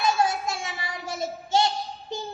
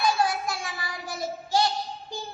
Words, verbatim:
அவர்களுக்கு